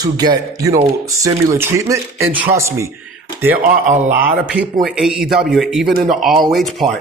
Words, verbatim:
to get, you know, similar treatment. And trust me, there are a lot of people in A E W, even in the R O H part,